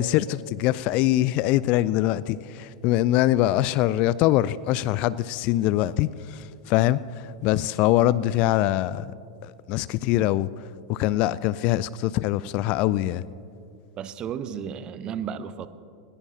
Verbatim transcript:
سيرته بتتجاب في اي اي تراك دلوقتي، بما انه يعني بقى اشهر، يعتبر اشهر حد في السين دلوقتي، فاهم؟ بس فهو رد فيه على ناس كتيرة و... وكان لا كان فيها اسقاطات حلوة بصراحة قوي يعني. بس ويجز نام بقى له فترة.